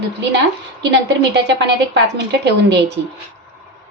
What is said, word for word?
धुतली ना की नंतर मिठाच्या पाण्यात एक पाच मिनिटं ठेवून द्यायची.